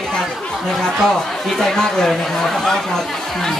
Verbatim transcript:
นะครับก็ดีใจมากเลยนะครับครับ